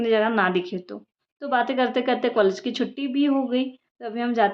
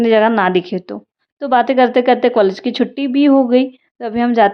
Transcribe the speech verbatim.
जगह ना दिखे तो तो बातें करते करते कॉलेज की छुट्टी भी हो गई। तो अभी हम जाते